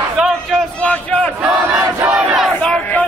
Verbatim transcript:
Don't just watch us! Don't just